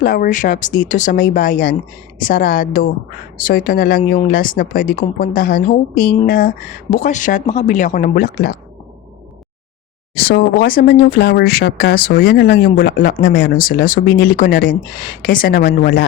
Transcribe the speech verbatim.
flower shops dito sa may bayan, sarado. So ito na lang yung last na pwede kong puntahan, hoping na bukas siya at makabili ako ng bulaklak. So bukas naman yung flower shop, kaso yan na lang yung bulaklak na meron sila. So binili ko na rin kaysa naman wala.